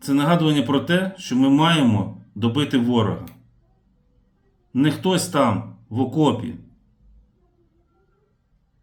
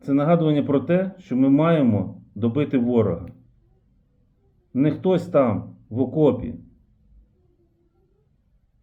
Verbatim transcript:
Це нагадування про те, що ми маємо добити ворога. Не хтось там, в окопі.